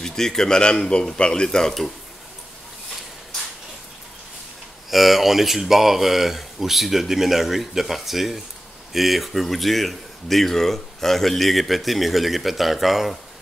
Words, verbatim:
que madame va vous parler tantôt. Euh, on est sur le bord euh, aussi de déménager, de partir. Et je peux vous dire déjà, hein, je l'ai répété, mais je le répète encore,